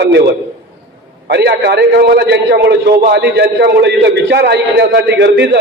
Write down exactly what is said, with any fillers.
धन्यवाद. आणि या कार्यक्रमाला ज्यांच्यामुळे शोभा आली, ज्यांच्यामुळे इथं विचार ऐकण्यासाठी गर्दी झाली,